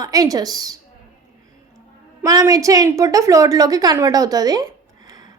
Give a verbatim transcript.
Inches మనం ఇచ్చే input ఫ్లోట్లోకి convert అవుతుంది.